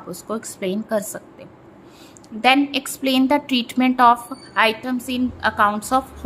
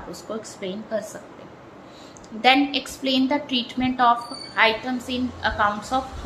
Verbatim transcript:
उसको एक्सप्लेन कर सकते हैं। Then explain the treatment of items in accounts of